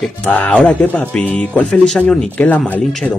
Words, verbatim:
¿Qué? Ahora qué, papi, ¿cuál feliz año ni qué la Malinche, don